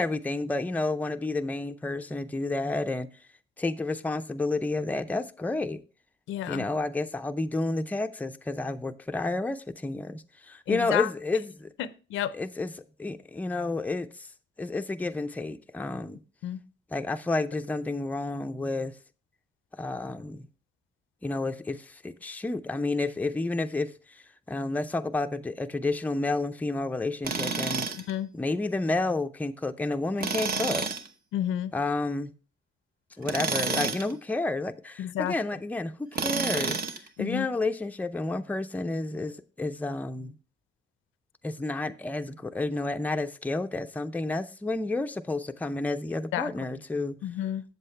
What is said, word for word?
everything, but you know, want to be the main person to do that and take the responsibility of that. That's great. You Yeah, know, I guess I'll be doing the taxes because I've worked for the I R S for ten years. You know, it's exactly. it's Yep. it's it's y- you know, it's it's, it's a give and take. Um, Mhm. like I feel like there's nothing wrong with um, you know, if if it shoot, I mean, if if even if if um, let's talk about like a, a traditional male and female relationship, and Mhm. maybe the male can cook and the woman can't cook. Mhm. Um, whatever. Like, you know, who cares? Like again, like Exactly. again, who cares? If you're in a Mhm. relationship and one person is is is um is not as gr- you know not as skilled at something, that's when you're supposed to come in as the other partner Exactly. to Mhm.